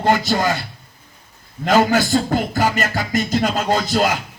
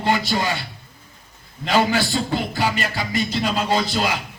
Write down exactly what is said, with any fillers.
magonjwa na umesumbuka miaka mingi na magonjwa.